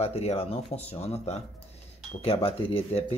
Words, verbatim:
A bateria ela não funciona, tá? Porque a bateria depende